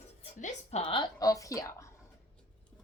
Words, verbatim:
this part off here.